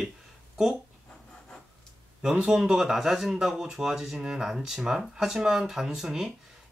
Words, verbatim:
꼭 염소 온도가 낮아진다고 좋아지지는 않지만, 하지만 단순히